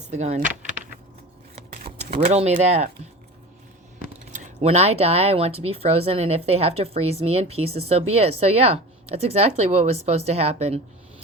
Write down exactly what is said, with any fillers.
the gun. Riddle me that. When I die, I want to be frozen, and if they have to freeze me in pieces, so be it. So yeah, that's exactly what was supposed to happen.